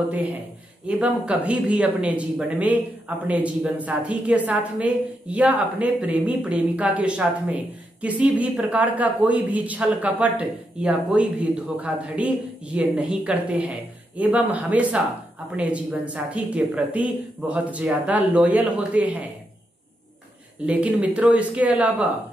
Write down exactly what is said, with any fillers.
होते हैं एवं कभी भी अपने जीवन में अपने जीवन साथी के साथ में या अपने प्रेमी प्रेमिका के साथ में किसी भी प्रकार का कोई भी छल कपट या कोई भी धोखाधड़ी ये नहीं करते हैं एवं हमेशा अपने जीवन साथी के प्रति बहुत ज्यादा लॉयल होते हैं। लेकिन मित्रों, इसके अलावा